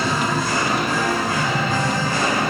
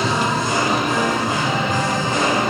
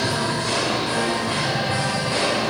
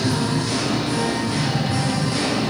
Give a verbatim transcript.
(no speech)